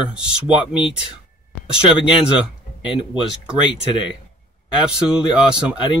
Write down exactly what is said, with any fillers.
swap meet extravaganza, and it was great today. Absolutely awesome. I didn't